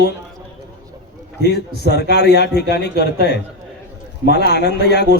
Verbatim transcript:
हे सरकार या ठिकाणी करतंय. मला आनंद या गोष्टी